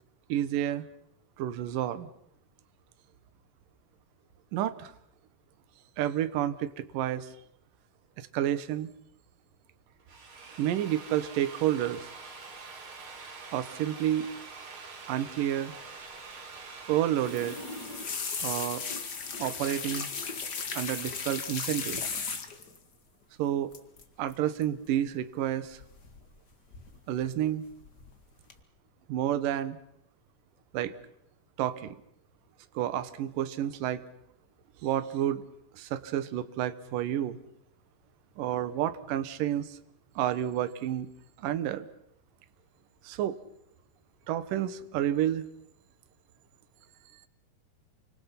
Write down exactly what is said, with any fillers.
easier to resolve. Not every conflict requires escalation. Many difficult stakeholders are simply unclear, overloaded, or operating under difficult incentives. So, addressing these requires a listening more than like talking. So, asking questions like, what would success look like for you? Or what constraints are you working under? So, it often reveals